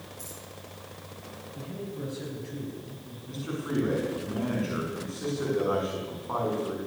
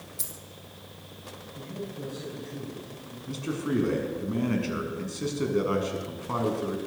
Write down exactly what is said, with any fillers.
Mister Freeland, the manager, insisted that I should comply with the